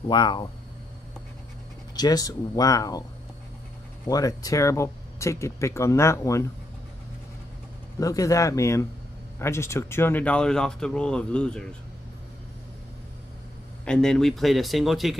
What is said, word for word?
Wow. Just wow. What a terrible ticket pick on that one. Look at that, man. I just took two hundred dollars off the roll of losers. And then we played a single ticket